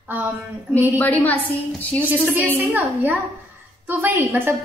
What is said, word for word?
um, मेरी बड़ी मासी she used to be a singer, या तो वही मतलब